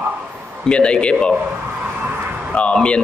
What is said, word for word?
មានអីគេបងអមាន